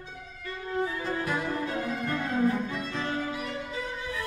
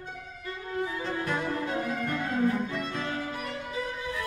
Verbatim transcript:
(no speech)